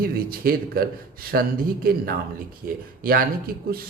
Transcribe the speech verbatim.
विच्छेद कर संधि के नाम लिखिए। यानी कि कुछ